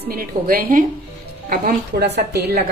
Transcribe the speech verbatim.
Minute हो गए हैं। अब हम थोड़ा सा तेल लगा